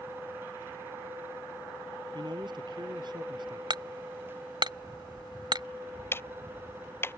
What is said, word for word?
You noticed a curious circumstance.